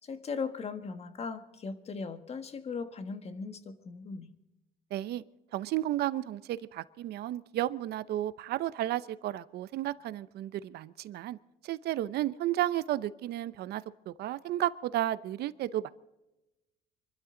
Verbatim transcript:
실제로 그런 변화가 기업들에 어떤 식으로 반영됐는지도 궁금해. 네, 정신건강 정책이 바뀌면 기업 문화도 바로 달라질 거라고 생각하는 분들이 많지만 실제로는 현장에서 느끼는 변화 속도가 생각보다 느릴 때도 많